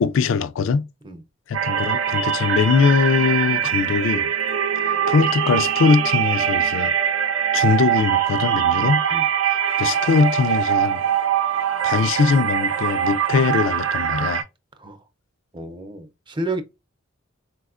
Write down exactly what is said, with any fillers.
오피셜 났거든? 음. 하여튼 그런 근데 지금 맨유 감독이 포르투갈 스포르팅에서 이제 중도 부임했거든 맨유로. 근데 스포르팅에서 한 반 시즌 넘게 무패를 달렸단 말이야. 오 실력이